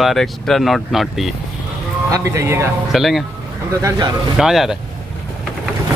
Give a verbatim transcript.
Bar extra not naughty. आप भी जाइएगा? चलेंगे। हम तो उधर जा रहे हैं। कहाँ जा रहे हैं?